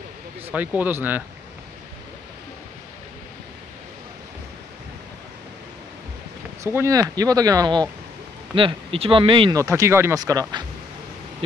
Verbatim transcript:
最高ですね。そこにね、湯畑のあのね、一番メインの滝がありますから。